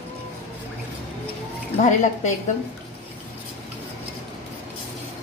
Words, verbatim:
भारी लागतं एकदम.